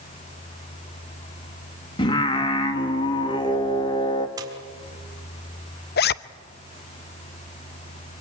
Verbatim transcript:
(no speech)